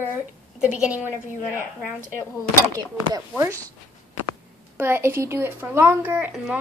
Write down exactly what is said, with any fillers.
the beginning, whenever you run it around, it will look like it will get worse. But if you do it for longer and longer,